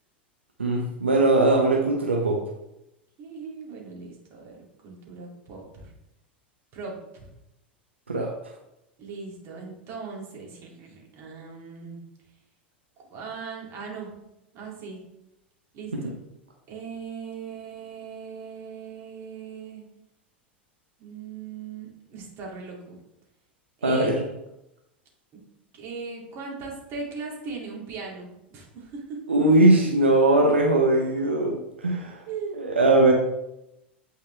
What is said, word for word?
Mm, bueno, hagámosle cultura pop. Jiji, bueno, listo. A ver, cultura pop. Prop. Prop. Listo. Entonces. am, cuan- Ah, no. Ah, sí. Listo. Eh... mm, Está re loco. A Eh, ver. eh, ¿Cuántas teclas tiene un piano? Uy, no, re jodido. A ver.